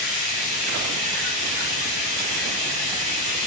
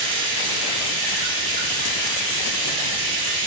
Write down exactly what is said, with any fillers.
(no speech)